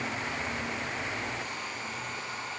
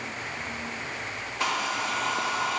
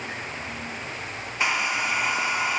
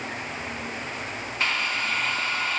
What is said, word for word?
(no speech)